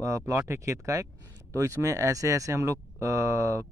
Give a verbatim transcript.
plot है खेत का एक, तो इसमें ऐसे ऐसे हम लोग